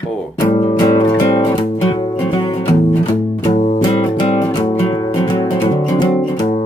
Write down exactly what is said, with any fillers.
four.